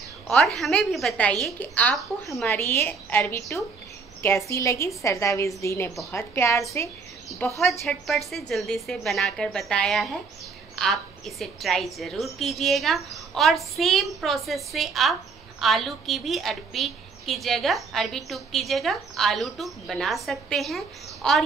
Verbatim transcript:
और हमें भी बताइए कि आपको हमारी ये अरबी टूक कैसी लगी। सरदाविज दी ने बहुत प्यार से, बहुत झटपट से, जल्दी से बनाकर बताया है। आप इसे ट्राई ज़रूर कीजिएगा। और सेम प्रोसेस से आप आलू की भी अरबी की जगह, अरबी टूक की जगह आलू टूक बना सकते हैं। और